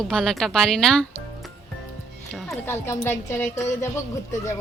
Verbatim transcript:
খুব ভালো একটা পারি না। আর কালকে আমরা এক জায়গায় করে যাব, ঘুরতে যাব।